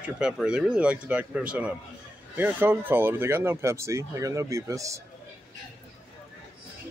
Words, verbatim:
Doctor Pepper. They really like the Doctor Pepper seven up. They got Coca-Cola, but they got no Pepsi. They got no Beepus.